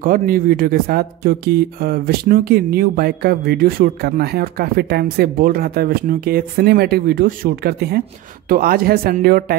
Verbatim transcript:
एक और new video के साथ, क्योंकि विष्णु की न्यू बाइक का वीडियो शूट करना है और काफ़ी टाइम से बोल रहा था विष्णु की एक सिनेमैटिक वीडियो शूट करते हैं। तो आज है संडे और